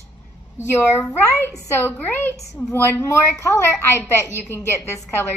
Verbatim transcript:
You're right, so great. One more color. I bet you can get this color